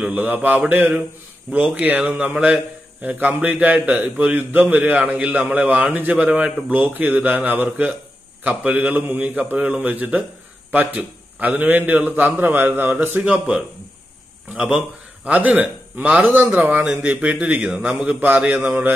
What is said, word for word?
ഉള്ളത്. അപ്പൊ അവിടെ ഒരു ബ്ലോക്ക് ചെയ്യാനും നമ്മളെ കംപ്ലീറ്റ് ആയിട്ട് ഇപ്പൊ ഒരു യുദ്ധം വരികയാണെങ്കിൽ നമ്മളെ വാണിജ്യപരമായിട്ട് ബ്ലോക്ക് ചെയ്തിടാൻ അവർക്ക് കപ്പലുകളും മുങ്ങിക്കപ്പലുകളും വെച്ചിട്ട് പറ്റും. അതിനുവേണ്ടിയുള്ള തന്ത്രമായിരുന്നു അവരുടെ സ്ട്രിംഗ് ഓഫ് പേൾ. അപ്പം അതിന് മറുതന്ത്രമാണ് ഇന്ത്യ ഇപ്പൊ ഇട്ടിരിക്കുന്നത്. നമുക്കിപ്പോ അറിയാം, നമ്മുടെ